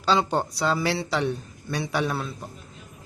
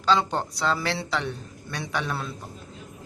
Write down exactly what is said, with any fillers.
ano po, sa mental. Mental naman po.